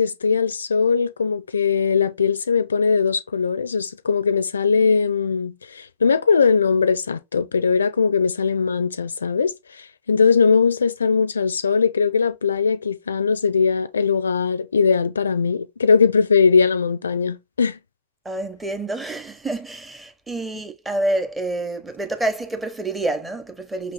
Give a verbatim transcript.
estoy al sol, como que la piel se me pone de dos colores, es como que me sale, mm, no me acuerdo del nombre exacto, pero era como que me salen manchas, ¿sabes? Entonces no me gusta estar mucho al sol y creo que la playa quizá no sería el lugar ideal para mí. Creo que preferiría la montaña. Ah, entiendo. Y a ver, eh, me toca decir que preferiría, ¿no? Que preferiría.